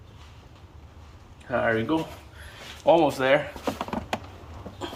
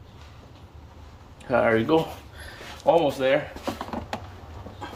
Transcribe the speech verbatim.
There you go. Almost there.